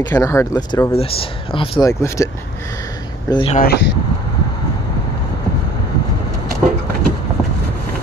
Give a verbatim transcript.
Kind of hard to lift it over this. I'll have to like lift it really high.